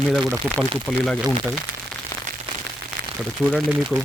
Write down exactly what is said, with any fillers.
మీద కూడా కుప్పలు కుప్పలు ఇలాగే ఉంటాయి. ఇక్కడ చూడండి మీకు